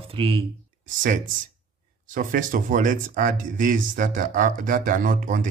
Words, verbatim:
three sets. So first of all, let's add these that are that are not on the